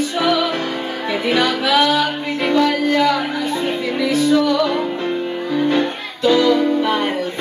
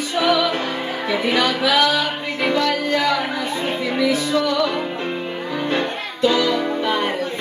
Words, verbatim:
Che ti nacappi di Magliana su Finiscio.